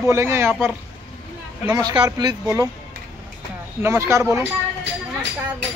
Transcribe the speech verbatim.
बोलेंगे यहाँ पर। नमस्कार प्लीज बोलो, नमस्कार बोलो। नमस्कार बोलो।